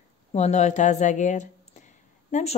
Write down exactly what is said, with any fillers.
gondolta az egér. Nem